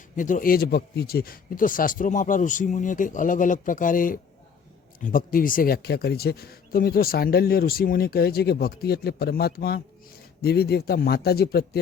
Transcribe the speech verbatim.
મિત્રો એ જ ભક્તિ છે। મિત્રો શાસ્ત્રોમાં આપણા ઋષિમુનિએ કંઈક અલગ અલગ પ્રકારે ભક્તિ વિશે વ્યાખ્યા કરી છે। તો મિત્રો સાંડલ્ય ઋષિમુનિ કહે છે કે ભક્તિ એટલે પરમાત્મા દેવી દેવતા માતાજી પ્રત્યે